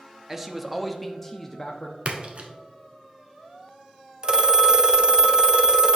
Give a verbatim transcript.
as she was always being teased about her